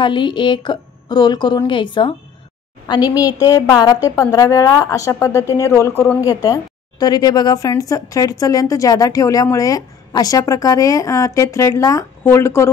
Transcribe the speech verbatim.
खाली एक रोल करून घ्यायचं आणि मी इथे बारा ते पंधरा वेळा अशा पद्धतीने रोल करून घेते। तर इथे बघा फ्रेंड्स, थ्रेडचं लेंथ ज्यादा ठेवल्यामुळे अशा प्रकारे ते थ्रेडला होल्ड करून